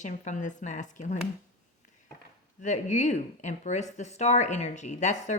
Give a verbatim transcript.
from this masculine. The you, Empress, the star energy. That's their